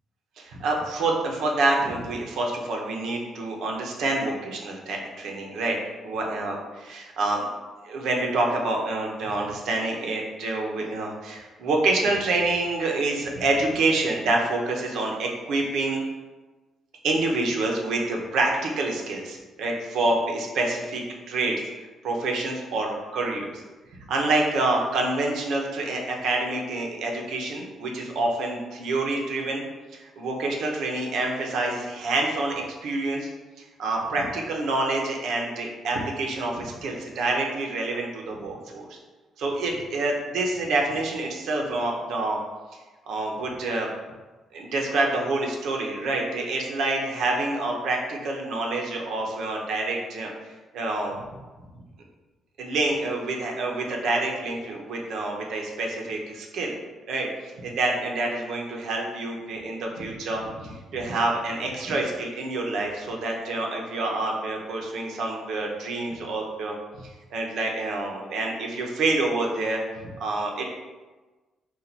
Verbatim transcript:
Uh, for for that, uh, we first of all we need to understand vocational ta- training, right? Wha- uh, um, when we talk about uh, the understanding it, uh, we, uh, vocational training is education that focuses on equipping individuals with the practical skills, right, for p- specific trades, professions, or careers. Unlike uh, conventional tra- a- academic uh, education, which is often theory driven, vocational training emphasizes hands on experience, uh, practical knowledge, and the application of skills directly relevant to the workforce. So, it uh, this definition itself uh, the, uh, would uh, describe the whole story, right? It's like having a practical knowledge of uh, direct uh, uh, link uh, with uh, with a direct link to- with uh, with a specific skill, right? And that and that is going to help you be- in the future to have an extra skill in your life, so that uh, if you are uh, pursuing some uh, dreams or uh, and like um, and if you fail over there, uh, it